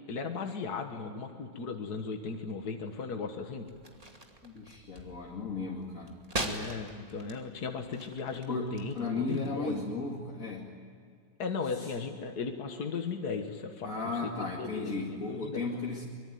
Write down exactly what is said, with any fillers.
Ele era baseado em alguma cultura dos anos oitenta e noventa, não foi um negócio assim? Ixi, agora não lembro, cara. É, então é, tinha bastante viagem no tempo. Pra mim ele era mais novo, cara. É. É, não, é assim, a gente, ele passou em dois mil e dez, isso é fato. Ah, tá, entendi. O, o tempo que eles